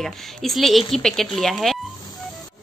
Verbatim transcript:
इसलिए एक ही पैकेट लिया है।